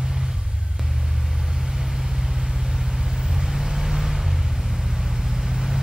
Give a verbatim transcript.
(no speech)